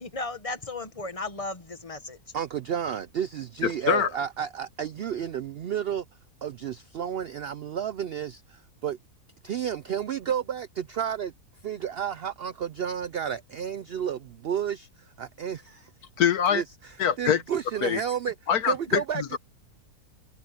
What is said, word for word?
You know, that's so important. I love this message. Uncle John, this is G. Yes, sir. I, I, I, you're in the middle of just flowing, and I'm loving this. But, Tim, can we go back to try to figure out how Uncle John got an Angela Bush? An, Dude, I this, got this Bush in the helmet. I got Can we go back to